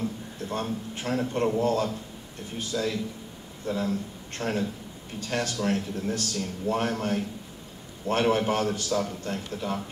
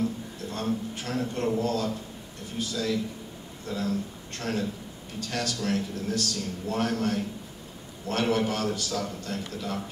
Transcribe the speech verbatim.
if I'm trying to put a wall up, if you say that I'm trying to be task-oriented in this scene, why am I, why do I bother to stop and thank the doctor?